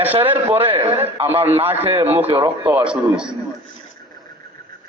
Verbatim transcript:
এশারের পরে আমার নাকে মুখে রক্ত আসা শুরু হয়েছে।